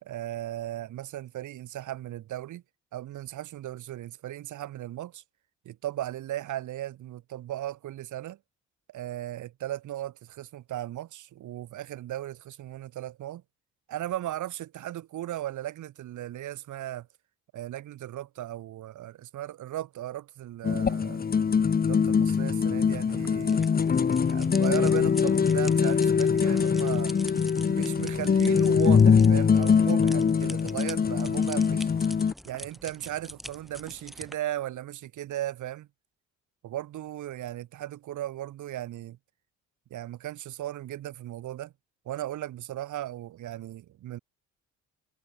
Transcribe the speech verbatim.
آه مثلا فريق انسحب من الدوري، او ما انسحبش من الدوري سوري، فريق انسحب من الماتش، يتطبق عليه اللائحة اللي هي متطبقة كل سنة. آه التلات نقط يتخصموا بتاع الماتش، وفي آخر الدوري يتخصموا منه تلات نقط. أنا بقى ما أعرفش اتحاد الكورة ولا لجنة ال- اللي هي اسمها آه لجنة الرابطة، أو آه، اسمها الرابطة، آه، رابطة ال- آه، الرابطة المصرية السنة دي يعني مغيرة بين القانون ده، مش عارف إذا كان كده إن هما مش مخلينه واضح، فاهم، او مبهم كده، اتغير بقى مبهم، مش يعني انت مش عارف القانون ده ماشي كده ولا ماشي كده، فاهم. فبرضه يعني اتحاد الكرة برضه يعني يعني ما كانش صارم جدا في الموضوع ده. وانا اقول لك بصراحة، أو يعني من